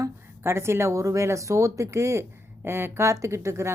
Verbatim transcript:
கடைசியில் ஒருவேளை சோத்துக்கு காத்துக்கிட்டு இருக்கிறாங்க.